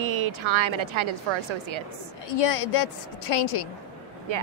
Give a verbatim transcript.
time and attendance for associates? Yeah, that's changing.